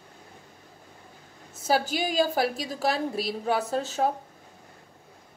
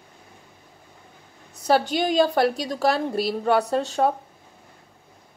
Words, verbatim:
सब्जियों या फल की दुकान, ग्रीन ग्रोसर शॉप।